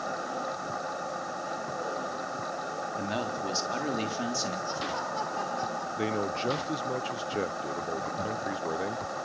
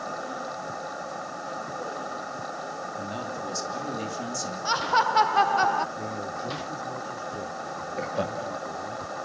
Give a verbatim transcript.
The mouth was utterly fascinating. They know just as much as Jeff did about countries where they